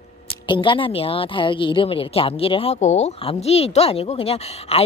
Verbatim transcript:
엔간하면 다 여기 이름을 이렇게 암기를 하고, 암기도 아니고 그냥 알